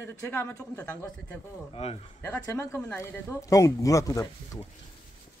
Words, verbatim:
그래도 제가 하면 조금 더 담갔을 테고 아유. 내가 쟤만큼은 아니래도 형 누나 또 나 또